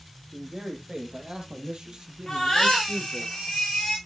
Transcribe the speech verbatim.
In very faith, I ask my mistress to give me one spoonful.